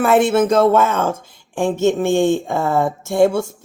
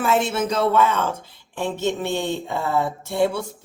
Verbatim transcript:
I might even go wild and get me a tablespoon